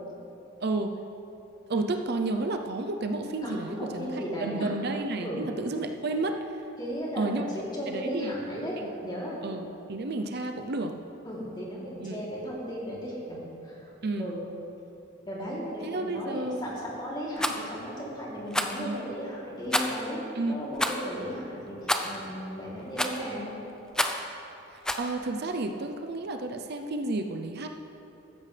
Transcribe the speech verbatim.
Ừ, ừ, tức có nhớ là có một cái bộ phim gì đấy của Trấn Thành gần gần đây này, nhưng mà tự dưng lại quên mất. Ờ, nhưng mà cái đấy thì thì ừ, tí nữa mình tra cũng được. Ừm, ừm. Thế thôi bây giờ ừm. Ờ, thực ra thì tôi không nghĩ là tôi đã xem phim gì của Lý Hải.